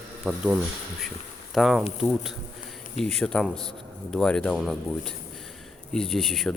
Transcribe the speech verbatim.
поддоны, в общем, там, тут, и еще там два ряда у нас будет, и здесь еще